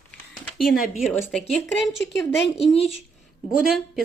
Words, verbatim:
І набір ось таких кремчиків день і ніч буде